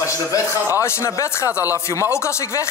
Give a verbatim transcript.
Als je naar bed gaat... Oh, als je naar bed gaat, I love you. Maar ook als ik weg